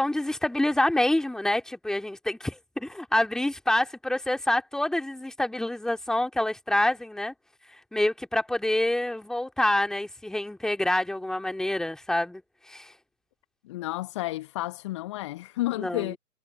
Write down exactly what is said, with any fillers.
vão desestabilizar mesmo, né? Tipo, e a gente tem que abrir espaço e processar toda a desestabilização que elas trazem, né? Meio que para poder voltar, né? E se reintegrar de alguma maneira, sabe? Nossa, e fácil não é manter. Não.